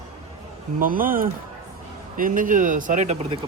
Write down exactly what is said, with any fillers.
ਮੰਮਾ ਇਹਨੇ 'ਚ ਸਾਰੇ ਟੱਬਰ ਦੇ